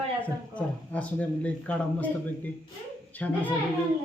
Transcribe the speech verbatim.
चला असू द्या म्हणले काढा मस्तपैकी छान असं